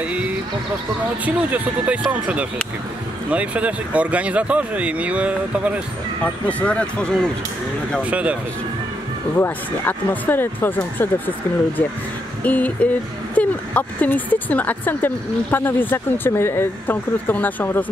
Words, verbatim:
I po prostu no, ci ludzie, co tutaj są przede wszystkim. No i przede wszystkim organizatorzy i miłe towarzystwo. Atmosferę tworzą ludzie. Przede wszystkim. Właśnie, atmosferę tworzą przede wszystkim ludzie. I y, tym optymistycznym akcentem, panowie, zakończymy y, tą krótką naszą rozmowę.